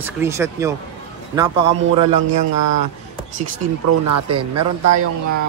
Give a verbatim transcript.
Screenshot nyo. Napakamura lang yung uh, sixteen Pro natin. Meron tayong uh,